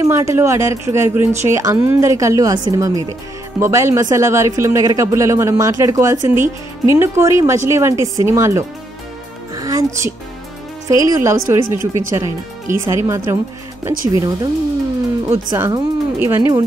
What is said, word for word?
మాటలు ఆ డైరెక్టర్ గారి గురించే, అందరి కళ్ళు ఆ సినిమా మీదే. మొబైల్ మసాలా వారి ఫిల్మ్ నగర్ కబుర్లలో మనం మాట్లాడుకోవాల్సింది నిన్ను కోరి, మజిలీ వంటి సినిమాల్లో మంచి ఫెయిల్యూర్ లవ్ స్టోరీస్ని చూపించారు ఆయన. ఈసారి మాత్రం మంచి వినోదం, ఉత్సాహం ఇవన్నీ